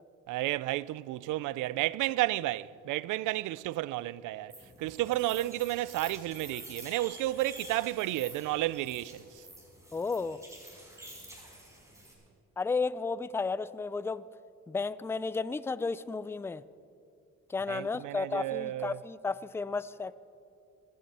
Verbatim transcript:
अरे भाई तुम पूछो मत यार, बैटमैन का नहीं भाई, बैटमैन का नहीं, क्रिस्टोफर नॉलन का यार। क्रिस्टोफर नॉलन की तो मैंने सारी फिल्में देखी है, मैंने उसके ऊपर एक किताब भी पढ़ी है, द नॉलन वेरिएशंस। ओह अरे एक वो भी था यार उसमें, वो जो बैंक मैनेजर नहीं था जो इस मूवी में, क्या नाम है उसका, काफी काफी काफी फेमस